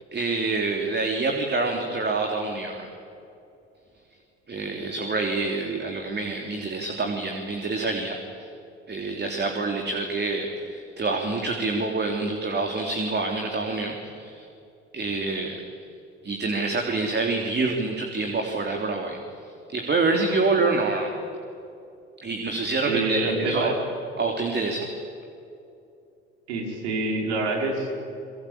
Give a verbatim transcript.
Eh, de ahí aplicar un doctorado a Estados Unidos. Eh, eso por ahí es lo que me, me interesa también, me interesaría. Eh, ya sea por el hecho de que te vas mucho tiempo, pues un doctorado son cinco años en Estados Unidos. Eh, y tener esa experiencia de vivir mucho tiempo afuera de Paraguay. Y después de ver si quiero volver o no. Y no sé si de repente eso a vos te interesa. Y sí, la verdad que es